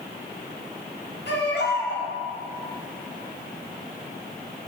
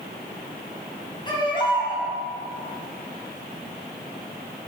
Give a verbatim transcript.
(no speech)